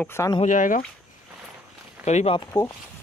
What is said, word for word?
नुकसान हो जाएगा। करीब आपको